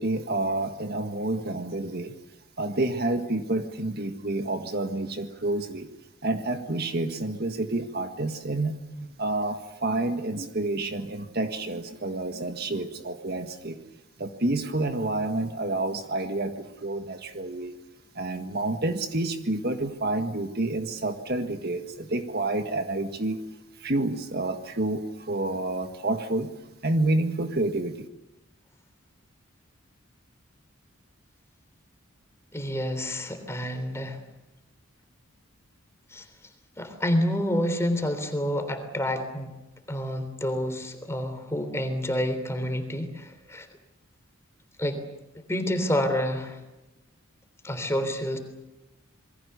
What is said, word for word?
say, uh, in a more grounded way. Uh, they help people think deeply, observe nature closely, and appreciate simplicity. Artists in uh, find inspiration in textures, colors, and shapes of landscape. The peaceful environment allows idea to flow naturally, and mountains teach people to find beauty in subtle details. They quiet energy fuels uh, through for thoughtful and meaningful creativity. Yes, and uh, I know oceans also attract uh, those uh, who enjoy community. Like beaches are uh, a social